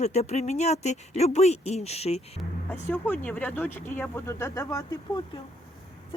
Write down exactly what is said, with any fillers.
Можете приміняти будь-який інший. А сьогодні в рядочки я буду додавати попіл.